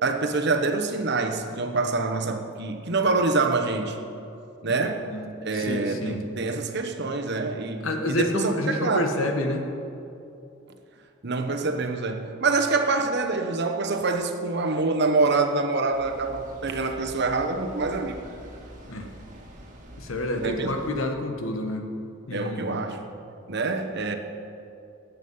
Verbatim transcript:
as pessoas já deram sinais que iam passar na nossa, que, que não valorizavam a gente, né? É, sim, sim. Tem, tem essas questões, né? E, às e vezes não, a gente não percebe, né? Não percebemos, é. Mas acho que a parte, né, da ilusão, a pessoa faz isso com amor, namorado, namorada, acaba pegando a pessoa errada, muito mais amigo. Isso é verdade, tem que tomar cuidado com tudo, né? É o que eu acho, né? É.